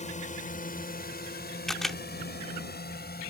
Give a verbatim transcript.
(no speech)